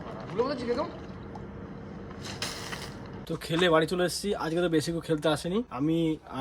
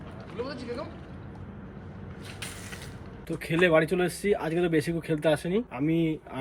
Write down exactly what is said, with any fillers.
তো খেলে বাড়ি চলে এসেছি। আজকে তো বেশি কেউ খেলতে আসেনি, আমি